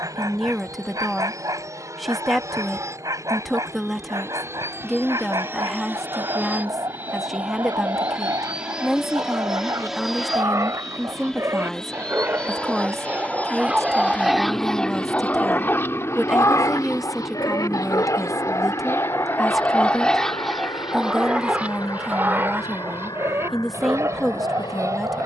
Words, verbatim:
and nearer to the door. She stepped to it and took the letters, giving them a hasty glance as she handed them to Kate. Nancy Ellen would understand and sympathize. Of course, Kate told her all there was to tell. Would Agatha use such a common word as little? Asked Robert. And then this morning came my water room, in the same post with your letter.